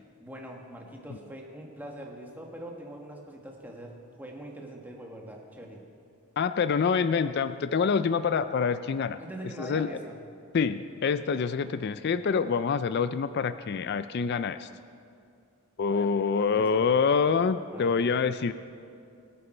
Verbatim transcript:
Bueno, Marquitos, fue un placer, listo, pero tengo algunas cositas que hacer. Fue muy interesante el juego, ¿verdad? Chévere. Ah, pero no, inventa. Te tengo la última para, para ver quién gana. Antes de que me Este es vaya, el. esa. Sí, esta yo sé que te tienes que ir, pero vamos a hacer la última para que a ver quién gana esto. A ver, ¿qué es? Oh, te voy a decir